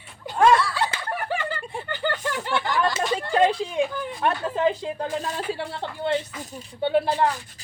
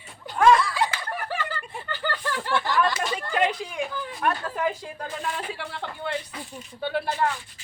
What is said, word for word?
Out na si Kershi. Out na si Kershi. Tulo na lang sila mga ka-viewers. Tulo na lang.